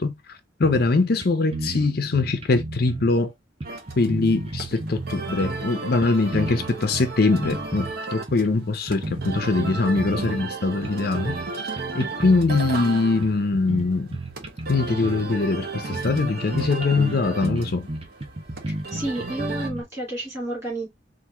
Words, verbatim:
Però veramente sono prezzi che sono circa il triplo quelli rispetto a ottobre, banalmente anche rispetto a settembre. No, purtroppo io non posso perché appunto ho degli esami, però sarebbe stato l'ideale. E quindi mh, niente, ti volevo chiedere per quest'estate tu già ti sei organizzata, non lo so. Sì, io e Mattia già ci siamo organizzati.